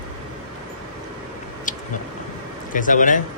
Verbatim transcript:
कैसा बना है?